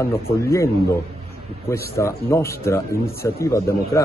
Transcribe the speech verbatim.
stanno cogliendo questa nostra iniziativa democratica